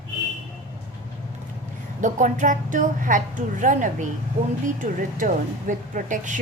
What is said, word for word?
The contractor had to run away only to return with protection